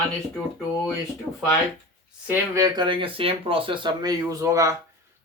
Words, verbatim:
One is to two is to five, same way करेंगे, same process सब में use होगा।